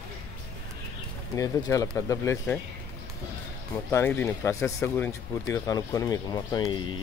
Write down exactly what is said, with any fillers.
ఇదైతే చాలా పెద్ద ప్లేసే. మొత్తానికి దీని ప్రాసెస్ గురించి పూర్తిగా కనుక్కొని మీకు మొత్తం ఈ